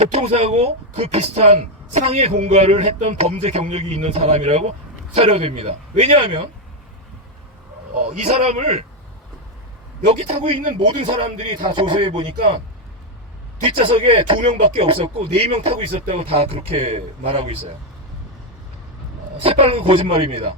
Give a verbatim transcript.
교통사고 그 비슷한 상해 공갈을 했던 범죄 경력이 있는 사람이라고 자료됩니다. 왜냐하면 어, 이 사람을 여기 타고 있는 모든 사람들이 다 조사해 보니까 뒷좌석에 두 명밖에 없었고 네 명 타고 있었다고 다 그렇게 말하고 있어요. 어, 새빨간 거짓말입니다.